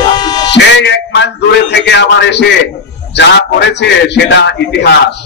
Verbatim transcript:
সেই এক মাইল দূরে থেকে আবার এসে যা করেছে সেটা ইতিহাস।